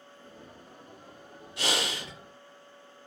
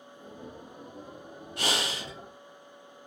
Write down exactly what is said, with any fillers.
(no speech)